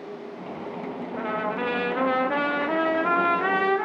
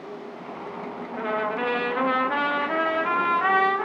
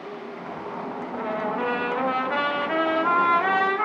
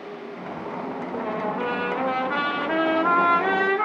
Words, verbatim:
(no speech)